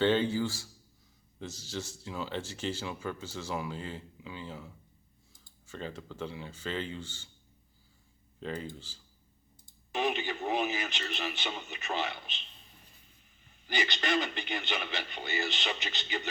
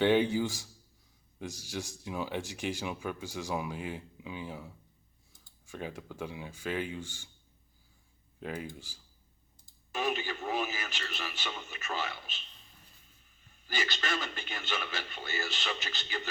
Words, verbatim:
fair use. This is just, you know, educational purposes only. Let me, uh, forgot to put that in there. Fair use. Fair use. To give wrong answers on some of the trials. The experiment begins uneventfully as subjects give their